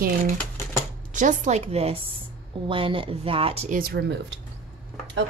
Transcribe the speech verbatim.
just like this when that is removed. Okay.